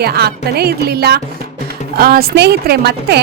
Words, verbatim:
ಆಗ್ತಾನೆ ಇರಲಿಲ್ಲ. ಸ್ನೇಹಿತರೆ, ಮತ್ತೆ